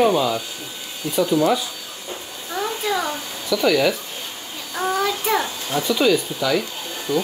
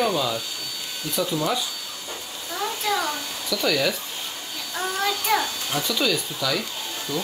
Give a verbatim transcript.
Co masz? I co tu masz? O to. Co to jest? O to. A co tu jest tutaj? Tu?